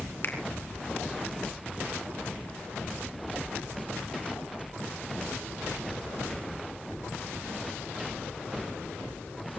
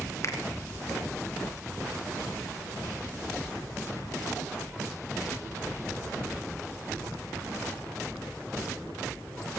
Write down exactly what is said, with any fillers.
(no speech)